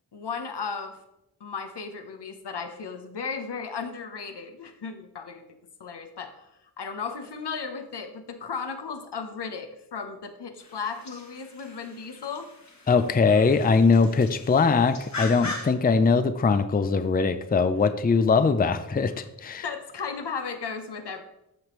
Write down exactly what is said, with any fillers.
One of my favorite movies that I feel is very, very underrated. You're probably gonna think this is hilarious, but I don't know if you're familiar with it, but The Chronicles of Riddick from the Pitch Black movies with Vin Diesel. Okay, I know Pitch Black. I don't think I know The Chronicles of Riddick, though. What do you love about it? That's kind of how it goes with